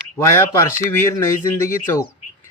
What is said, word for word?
वाया पारशी विहीर नई जिंदगी चौक.